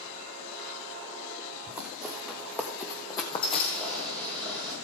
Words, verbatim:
(no speech)